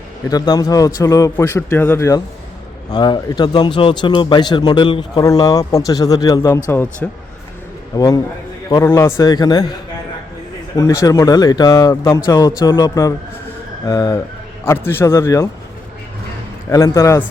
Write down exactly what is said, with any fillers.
এটার দাম চাওয়া হচ্ছে হলো পঁয়ষট্টি হাজার রিয়াল। আর এটার দাম চাওয়া হচ্ছে হলো বাইশের মডেল করলা পঞ্চাশ হাজার রিয়াল দাম চাওয়া হচ্ছে। এবং করলা আছে এখানে উনিশের মডেল, এটার দাম চাওয়া হচ্ছে হলো আপনার আটত্রিশ হাজার রিয়াল। এলেন্তারা আছে